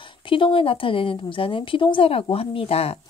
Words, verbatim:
피동을 나타내는 동사는 피동사라고 합니다.